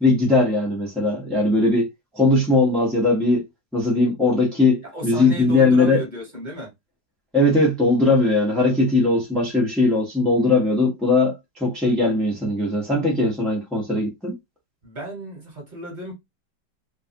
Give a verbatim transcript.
ve gider yani mesela. Yani böyle bir konuşma olmaz ya da bir nasıl diyeyim oradaki Ya o müziği sahneyi dinleyenlere dolduramıyor diyorsun değil mi? evet evet dolduramıyor yani. Hareketiyle olsun başka bir şeyle olsun dolduramıyordu. Bu da çok şey gelmiyor insanın gözüne. Sen peki en son hangi konsere gittin? Ben hatırladığım